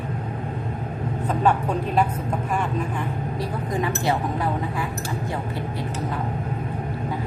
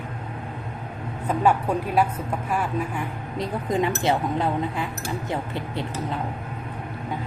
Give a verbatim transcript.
สำหรับคนที่รักสุขภาพนะคะนี่ก็คือน้ำเจียวของเรานะคะน้ำเจียวเผ็ดๆของเรา